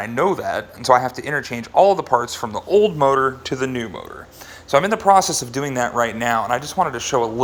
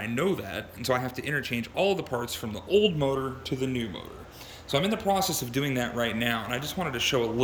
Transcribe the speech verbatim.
I know that, and so I have to interchange all the parts from the old motor to the new motor. So I'm in the process of doing that right now, and I just wanted to show a little